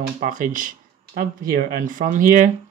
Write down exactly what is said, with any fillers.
package tab here, and from here